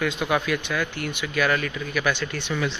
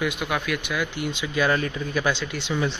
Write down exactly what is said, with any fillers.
space तो काफ़ी अच्छा है, तीन सौ ग्यारह लीटर की कैपेसिटी इसमें मिल